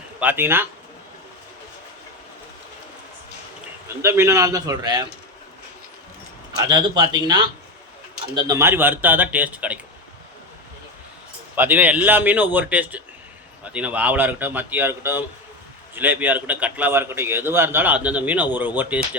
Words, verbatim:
பார்த்தீங்கன்னா எந்த மீனாலும் தான் சொல்கிறேன், அதாவது பார்த்தீங்கன்னா அந்தந்த மாதிரி வறுத்தா தான் டேஸ்ட் கிடைக்கும். பார்த்தீங்கன்னா எல்லா மீனும் ஒவ்வொரு டேஸ்ட்டு. பார்த்தீங்கன்னா வாவலாக இருக்கட்டும், மத்தியாக இருக்கட்டும், ஜிலேபியாக இருக்கட்டும், கட்லாவாக இருக்கட்டும், எதுவாக இருந்தாலும் அந்தந்த மீன் ஒரு ஒவ்வொரு டேஸ்ட்டு.